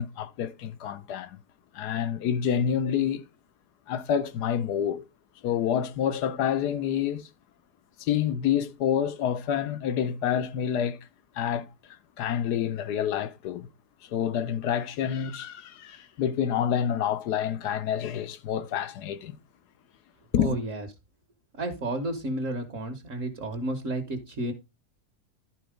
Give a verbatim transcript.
uplifting content, and it genuinely affects my mood. So what's more surprising is seeing these posts often it inspires me like act kindly in real life too. So that interactions between online and offline kindness it is more fascinating. Oh, yes. I follow similar accounts, and it's almost like a chain